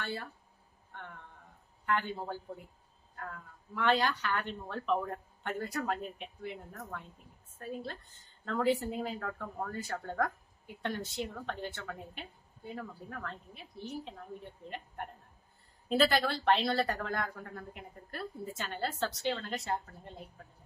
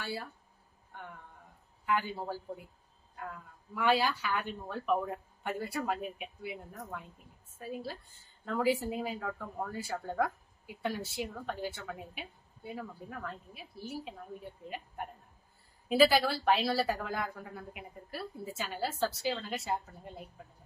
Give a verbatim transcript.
Maya hair removal பொடி, Maya hair removal powder பதிவேற்றம் பண்ணியிருக்கேன். வேணும்னா வாங்கிக்கோங்க சரிங்களா. நம்முடைய சென்னைங்கலைன் டாட் காம் ஆன்லைன் ஷாப்பில் தான் இத்தனை விஷயங்களும் பதிவேற்றம் பண்ணியிருக்கேன். வேணும் அப்படின்னா வாங்கிக்கோங்க. லிங்க் நான் வீடியோ கீழே தரேன். இந்த தகவல் பயனுள்ள தகவலாக இருக்குன்ற நம்பிக்கை எனக்கு இருக்கு. இந்த சேனலை சப்ஸ்கிரைப் பண்ணுங்க, ஷேர் பண்ணுங்க, லைக் பண்ணுங்க.